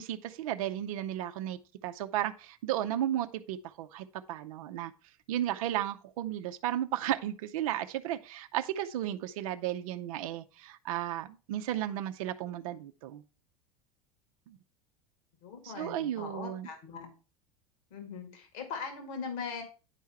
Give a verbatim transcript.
Bisita sila dahil hindi na nila ako nakikita. So, parang doon namo-motivate ako kahit papaano na yun nga kailangan ko kumilos para mapakain ko sila at siyempre asikasuhin ko sila dahil yun nga, eh, ah, minsan lang naman sila pumunta dito. So Yun, oo ayun, tama. Mhm. Eh, paano mo naman